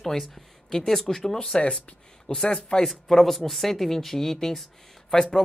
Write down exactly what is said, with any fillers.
questões. Quem tem esse costume é o C E S P. O C E S P faz provas com cento e vinte itens, faz provas